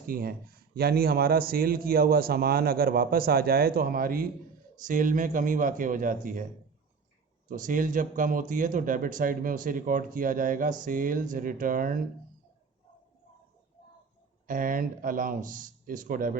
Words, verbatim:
की हैं, यानी हमारा सेल किया हुआ सामान अगर वापस आ जाए तो हमारी सेल में कमी वाक़ई हो जाती है। तो सेल जब कम होती है तो डेबिट साइड में उसे रिकॉर्ड किया जाएगा, सेल्स रिटर्न एंड अलाउंस, इसको डेबिट